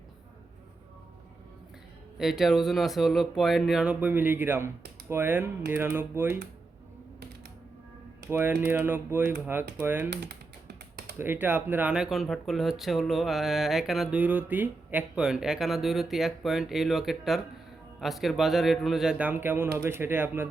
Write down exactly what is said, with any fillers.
এটার ওজন আছে হলো পয়েন্ট নিরানব্বই মিলিগ্রাম। পয়েন্ট নিরানব্বই পয়েন্ট নিরানব্বই ভাগ পয়েন্ট, তো এটা আপনার আনায় কনভার্ট করলে হচ্ছে হলো এক আনা দুই রতি এক পয়েন্ট এক আনা দুই রতি এক পয়েন্ট এই লকেটটার আজকের বাজার রেট অনুযায়ী দাম কেমন হবে সেটাই আপনার